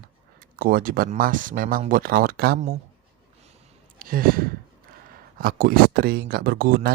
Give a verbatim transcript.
Kewajiban mas memang buat rawat kamu. Heh, aku istri gak berguna